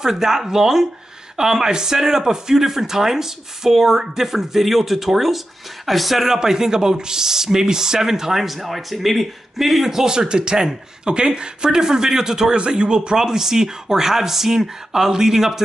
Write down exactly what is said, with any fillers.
for that long. Um, I've set it up a few different times for different video tutorials. I've set it up, I think, about maybe seven times now. I'd say maybe maybe even closer to ten, okay? For different video tutorials that you will probably see or have seen uh, leading up to